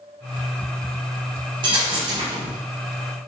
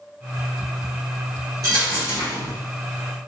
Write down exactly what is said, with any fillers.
(no speech)